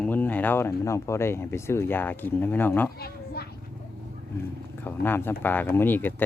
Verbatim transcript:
มึนให้เราเนี่ยพี่น้องพอได้ให้ไปซื้อยากินนะพี่น้องเนาะเขาน้ำซ้ำปลากับมื้อนี้ก็